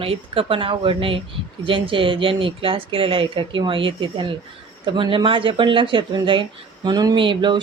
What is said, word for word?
इतकं पण अवघड नाही की ज्यांचे ज्यांनी क्लास केलेला आहे का किंवा येते त्यांना, तर म्हणलं माझ्या पण लक्षातून जाईल म्हणून मी ब्लाऊज